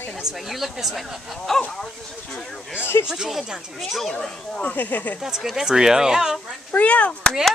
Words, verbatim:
This way. You look this way. Oh! Put your head down to me. Still around. That's good. That's Brielle. Brielle. Brielle. Brielle.